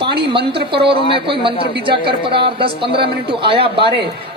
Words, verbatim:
पानी मंत्र परो में कोई मंत्र बीजा कर पर दस पंद्रह मिनट आया बारे